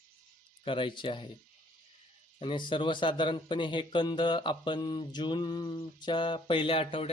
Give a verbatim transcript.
करायची आहे. आणि सर्वसाधारणपणे हे कंद आपण जूनच्या पहिल्या आठवड्यात